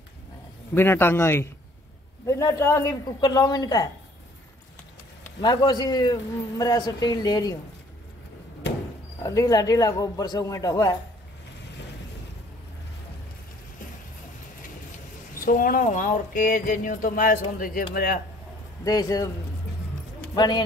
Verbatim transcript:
बिना टांगा ही बिना टांगी कुकर लाओ इनका है। मैं को सी मेरा स्टील ले रही हूँ ढीला ढीला को ऊपर से ऊँटा हुआ है सोना हुआ और के जो तो मैं सुनती जी मेरा देश बनी